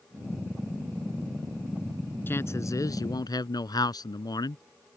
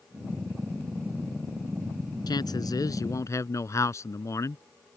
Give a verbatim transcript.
Chances is you won't have no house in the morning.